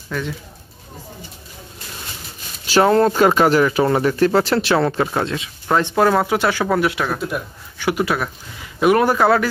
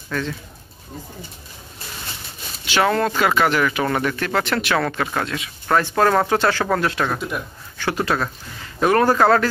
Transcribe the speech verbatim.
এই যে চমৎকার কাজের একটা ওড়না দেখতেই পাচ্ছেন, চমৎকার কাজের। প্রাইস পরে মাত্র চারশো পঞ্চাশ টাকা, সত্তর টাকা। এগুলোর মধ্যে কালার